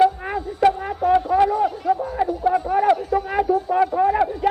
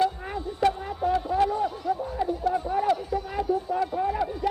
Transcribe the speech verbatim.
ต้องอาต้องอาต่อคอแล้วต้องอาถูกกอดคอแล้วต้องอาถูกกอดคอแล้ว